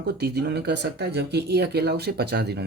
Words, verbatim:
को तीस दिनों में कर सकता है, जबकि ए अकेला उसे पचास दिनों